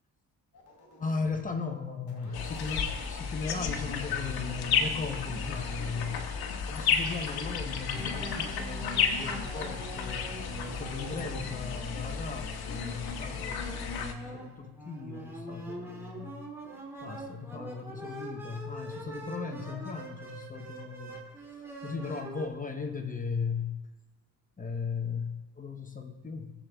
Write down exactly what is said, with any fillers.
Ma in realtà no, questi funer- questi funerali sono delle, delle cose, diciamo. Questi dobbiamo loro, il sacrificio viene imposto, la sopravvivenza dei ragazzi, è stato, è stato torturo, è stato, basta, è stato Arabia Saudita, ah, ci sono state Provenza in Francia, c'è stato così però a volo, eh, niente di... Eh, dove sono stato più?